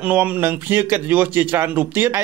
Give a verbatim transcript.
นอมหนึ่งเพียกจะอยู่จีจานรูปเตี้ย